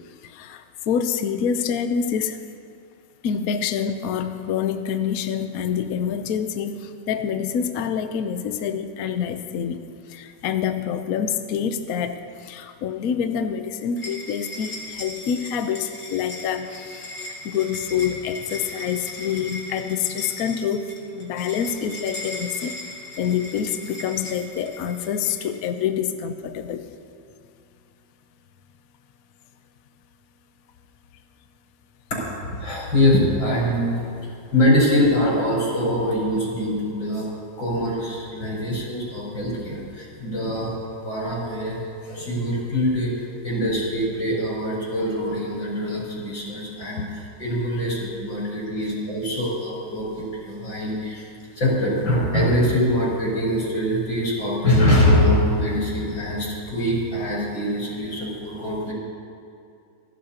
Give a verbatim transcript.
For serious diagnosis, infection or chronic condition and the emergency, that medicines are like a necessary and life-saving. And the problem states that only when the medicine replaces the healthy habits like a good food, exercise, sleep, and the stress control, balance is like a missing. Then the pills becomes like the answers to every discomfortable. Yes, and medicine are also overused due to the commercialization of healthcare. The pharmaceutical industry play a virtual role in the drugs research and innovation, but it is also a profit-buying sector. Aggressive marketing strategies often promote medicine as quick as the solution for complex